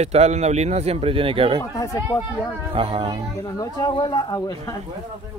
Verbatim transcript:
Esta la neblina siempre tiene que ver. Ajá. Buenas noches, abuela. Abuela.